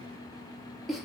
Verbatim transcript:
(no speech)